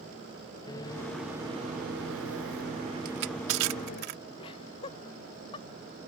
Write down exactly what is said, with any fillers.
(no speech)